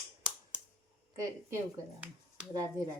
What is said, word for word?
કેવું કરવાનું? રાધે રાધે.